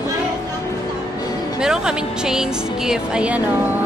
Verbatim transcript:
Meron kaming chains gift. Ayan o.